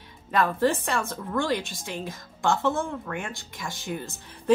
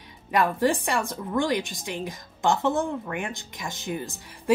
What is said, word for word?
Now this sounds really interesting. Buffalo Ranch cashews. They